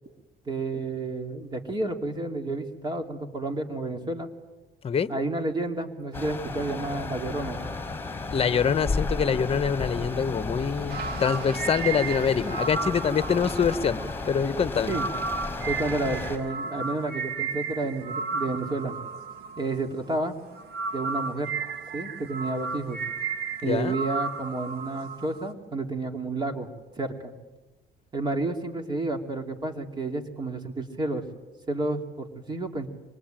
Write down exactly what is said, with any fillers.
de, de aquí, de los países donde yo he visitado, tanto Colombia como Venezuela. ¿Ok? Hay una leyenda, no sé si has escuchado, llamada La Llorona. La Llorona, siento que La Llorona es una leyenda como muy transversal de Latinoamérica. Acá en Chile también tenemos su versión, pero cuéntame. Sí, estoy contando la versión, al menos la que yo pensé que era de Venezue- de Venezuela. Eh, se trataba de una mujer, ¿sí? Que tenía dos hijos. Ella ¿Ya? vivía como en una choza donde tenía como un lago cerca. El marido siempre se iba, pero ¿qué pasa? Que ella se comenzó a sentir celos, celos por sus hijos, pues,